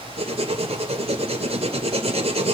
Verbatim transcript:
(no speech)